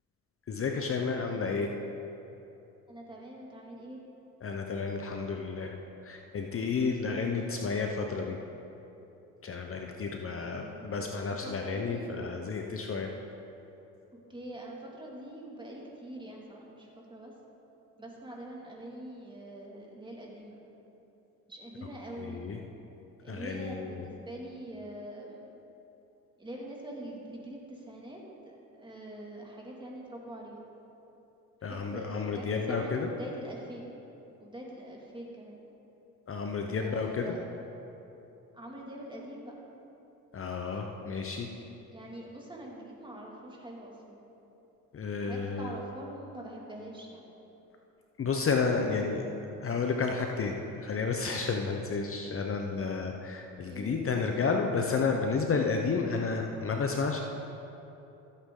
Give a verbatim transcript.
ازيك يا شيماء عاملة ايه؟ انا تمام، انت عامل ايه؟ أنا تمام الحمد لله. انت ايه الأغاني اللي بتسمعيها الفترة دي؟ عشان أنا بقالي كتير ب... بسمع نفس الأغاني فزهقت شوية. اوكي، انا الفتره دي وبقالي كتير يعني صراحه مش فتره بس بسمع دايما اغاني آه، اللي هي القديمه، مش قديمه قوي، اوكي. اللي هي أغاني. بالنسبه لي آه، اللي هي بالنسبه لل- لجيل التسعينات، آه، حاجات يعني اتربوا عليها. عمرو فكره عمرو بدايه دياب بقى التسعينات وكده. وبدايه الالفين، وبدايه الالفين كمان. عمرو دياب بقى وكده. آه، عمرو دياب القديم بقى. اه ماشي. يعني بص، انا الجديد ما اعرفلوش حاجه اصلا، الحاجات اللي أه. اعرفها له ما بحبهاش يعني. بص أنا يعني هقول لك على حاجتين، خلينا بس عشان ما انساش انا ال- الجديد هنرجع له، بس انا بالنسبة للقديم انا ما بسمعش.